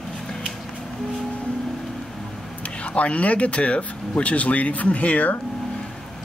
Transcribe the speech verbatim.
Our negative, which is leading from here,